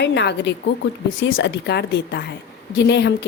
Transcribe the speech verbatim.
हर नागरिक को कुछ विशेष अधिकार देता है जिन्हें हम